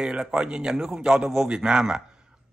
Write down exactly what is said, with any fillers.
là coi như nhà nước không cho tôi vô Việt Nam à.